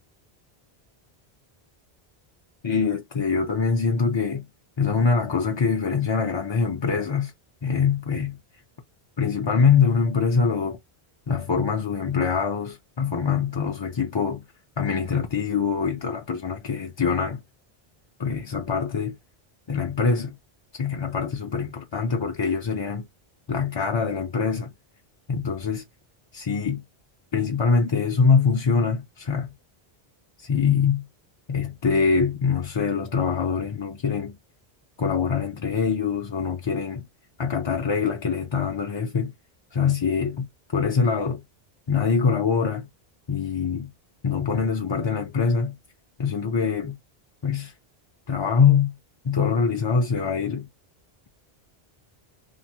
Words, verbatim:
Sí, este, yo también siento que esa es una de las cosas que diferencian a las grandes empresas. Eh, pues principalmente una empresa lo, la forman sus empleados, la forman todo su equipo administrativo y todas las personas que gestionan pues esa parte de la empresa. O sea que es la parte súper importante porque ellos serían la cara de la empresa. Entonces, si principalmente eso no funciona, o sea, si este, no sé, los trabajadores no quieren colaborar entre ellos o no quieren acatar reglas que les está dando el jefe. O sea, si por ese lado nadie colabora y no ponen de su parte en la empresa, yo siento que pues trabajo y todo lo realizado se va a ir